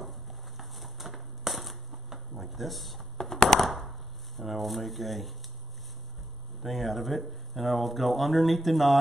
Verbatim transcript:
like this, and I will make a thing out of it, and I will go underneath the knot